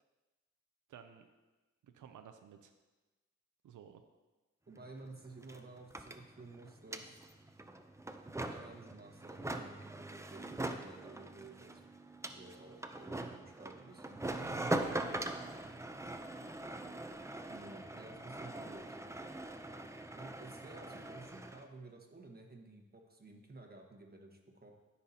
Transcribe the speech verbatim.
dann bekommt man das mit. So. Wobei man es nicht immer darauf zurückführen muss, dass wenn wir das ohne eine Handybox wie im Kindergarten gemanagt bekommen.